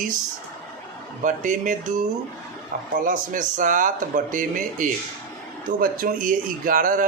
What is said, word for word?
बीस बटे में दो और प्लस में सात बटे में एक। तो बच्चों ये ग्यारह